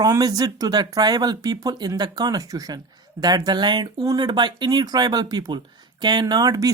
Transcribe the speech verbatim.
promised to the tribal people in the constitution that the land owned by any tribal people cannot be